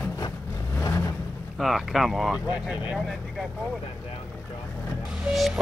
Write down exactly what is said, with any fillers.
Ah, come on. Right, go forward and down and drop.